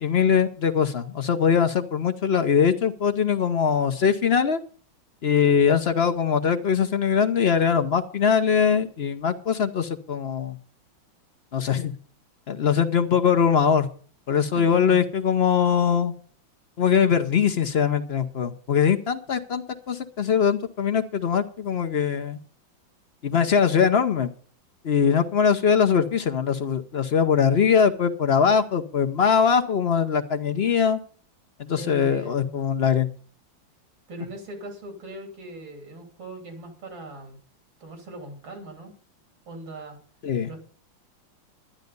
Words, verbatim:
y miles de cosas. O sea, podían hacer por muchos lados. Y de hecho el juego tiene como seis finales y han sacado como tres actualizaciones grandes y agregaron más finales y más cosas. Entonces como, no sé, lo sentí un poco abrumador. Por eso igual lo dije como, como que me perdí sinceramente en el juego. Porque hay tantas, tantas cosas que hacer, tantos caminos que tomar que como que... Y me decían la ciudad enorme. Y no es como la ciudad de la superficie, ¿no? La, su- la ciudad por arriba, después por abajo, después más abajo, como en la cañería. Entonces, o es como un laberinto. Pero en ese caso creo que es un juego que es más para tomárselo con calma, ¿no? Onda, Sí. no,